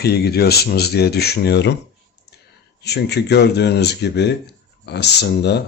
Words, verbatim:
iyi gidiyorsunuz diye düşünüyorum. Çünkü gördüğünüz gibi aslında